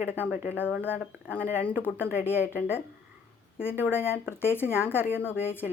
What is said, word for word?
എടുക്കാൻ പറ്റുമല്ലോ. അതുകൊണ്ട് അങ്ങനെ രണ്ട് പുട്ടും റെഡി ആയിട്ടുണ്ട്. ഇതിൻ്റെ കൂടെ ഞാൻ പ്രത്യേകിച്ച് ഞാൻ കറിയൊന്നും ഉപയോഗിച്ചില്ല.